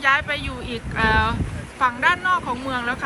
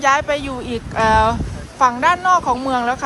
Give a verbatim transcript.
ย้ายไปอยู่อีกเอ่อฝั่งด้านนอกของเมืองแล้วค่ะ